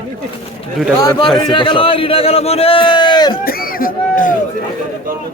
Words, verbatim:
দুইটা করে খাইছে